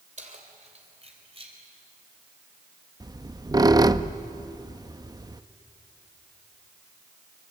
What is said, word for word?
(no speech)